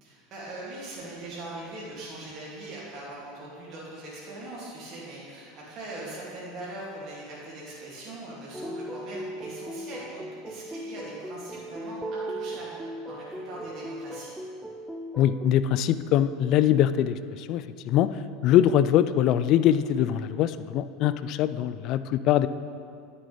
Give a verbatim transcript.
Bah, heu, oui, ça m'est déjà arrivé de changer d'avis après avoir entendu d'autres expériences, tu sais, mais après, heu, certaines valeurs comme la liberté d'expression, heu, me semblent quand même essentielles. Donc, est-ce qu'il y a des principes vraiment intouchables dans la plupart des démocraties? Oui, des principes comme la liberté d'expression, effectivement, le droit de vote ou alors l'égalité devant la loi sont vraiment intouchables dans la plupart des